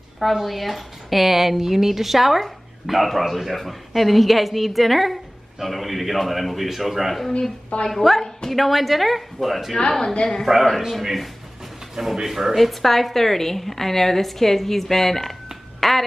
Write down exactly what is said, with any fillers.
Probably, yeah. And you need to shower? Not probably, definitely. And then you guys need dinner? No, no, we need to get on that M L B to show grind. We need to buy gold. What? You don't want dinner? Well, that too. I want dinner. Priorities, I mean, M L B first. It's five thirty. I know this kid, he's been